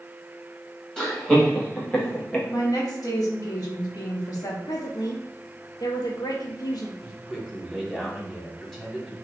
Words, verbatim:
My next day's engagement being for seven. Presently there was a great confusion. He quickly lay down again and pretended to